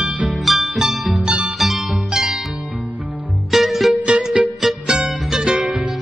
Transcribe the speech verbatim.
(no speech)